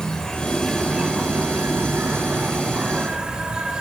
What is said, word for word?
(no speech)